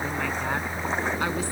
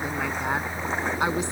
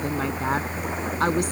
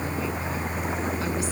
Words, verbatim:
in Minecraft. I was